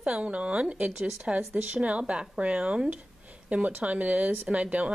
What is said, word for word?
phone on. It just has the Chanel background and what time it is, and I don't